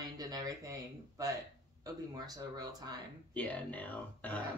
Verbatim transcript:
and everything, but it'll be more so real time. Yeah, now. Um, yeah.